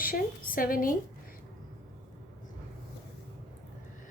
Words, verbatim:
Section seven E.